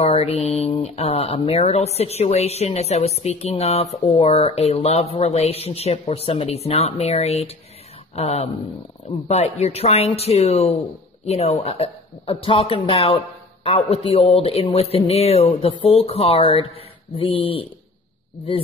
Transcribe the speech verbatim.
regarding uh, a marital situation, as I was speaking of, or a love relationship where somebody's not married. Um, but you're trying to, you know, uh, uh, talking about out with the old, in with the new, the Fool card, the, the